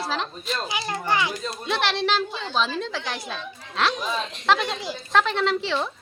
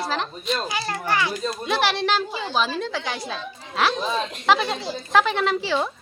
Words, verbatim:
लु त अनि नाम के हो भनिदिनु त गाइसलाई। हाँ? तपाईको तपाईको नाम के हो?